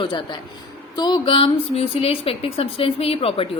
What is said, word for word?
हो जाता है। तो गम्स, म्यूसिलेज, पेक्टिक सब्सटेंस में ये प्रॉपर्टी